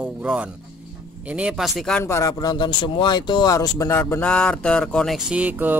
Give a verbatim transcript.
ground. Ini pastikan para penonton semua itu harus benar-benar terkoneksi ke